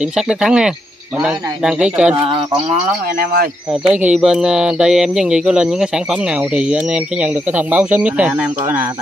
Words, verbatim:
Điểm sắc Đức Thắng ha. Mình đăng, này, đăng ký kênh còn ngon lắm anh em ơi. À, tới khi bên đây em với anh Nhi có lên những cái sản phẩm nào thì anh em sẽ nhận được cái thông báo sớm nhất ha. Anh em coi nè.